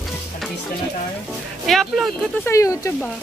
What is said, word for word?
Artista na tayo. I-upload ko to sa YouTube ah.